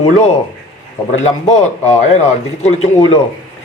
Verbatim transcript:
Ulo. Sobrang lambot. Oh, ayan oh, dikit ko ulit yung ulo.